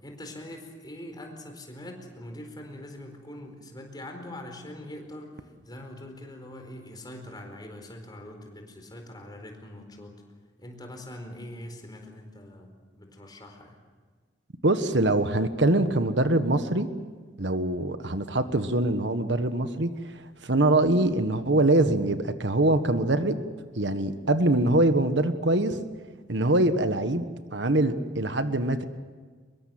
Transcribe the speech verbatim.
أنت شايف إيه أنسب سمات المدير الفني لازم يكون السمات دي عنده علشان يقدر زي ما بتقول كده اللي هو إيه يسيطر على اللعيبة، يسيطر على لغة اللبس، يسيطر على رتم الماتشات. أنت مثلا إيه هي السمات اللي أنت بترشحها يعني؟ بص، لو هنتكلم كمدرب مصري، لو هنتحط في زون ان هو مدرب مصري، فانا رأيي ان هو لازم يبقى كهو كمدرب، يعني قبل من ان هو يبقى مدرب كويس، ان هو يبقى لعيب عامل الى حد ما